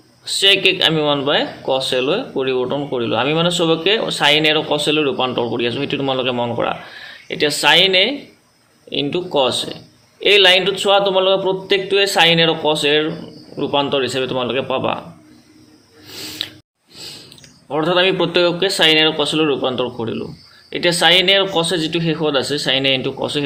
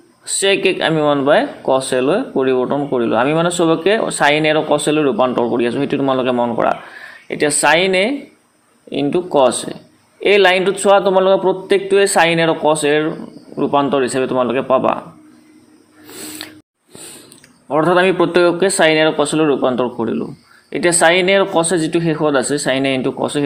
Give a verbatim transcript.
sec এক আমি one by cos a লৈ পৰিৱৰ্তন কৰিলো আমি মানে সবকে sin a আৰু cos a লৈ ৰূপান্তৰ কৰি আছো হেতু তোমালোকে মন কৰা এতিয়া sin a into cos a এই লাইনটো ছোৱা তোমালোকে প্ৰত্যেকটোৱে sin a আৰু cos a ৰূপান্তৰ হিচাপে তোমালোকে পাবা অৰ্থাৎ আমি প্ৰত্যেককে sin a আৰু cos a লৈ ৰূপান্তৰ কৰিলো এতিয়া sin a আৰু cos a যেটো হেকত আছে sin a into cos a